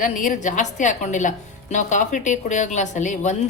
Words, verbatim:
ನೀರು ಜಾಸ್ತಿ ಹಾಕೊಂಡಿಲ್ಲ. ನಾವು ಕಾಫಿ ಟೀ ಕುಡಿಯೋ ಗ್ಲಾಸಲ್ಲಿ ಒಂದು